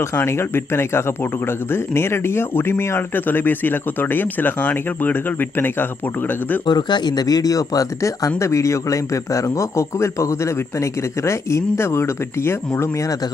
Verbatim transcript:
காணிகள் விற்பனைக்காக போட்டு கிடக்குது. நேரடியாக உரிமையாளர் தொலைபேசி இலக்கத்தோடையும் சில காணிகள் வீடுகள் விற்பனைக்காக போட்டு கிடக்குது. ஒருக்கா இந்த வீடியோ பார்த்துட்டு அந்த வீடியோக்களையும் போய் பாருங்க. கொக்குவேல் பகுதியில் விற்பனைக்கு இருக்கிற இந்த வீடு பற்றிய முழுமையான தகவல்